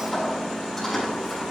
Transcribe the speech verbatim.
(no speech)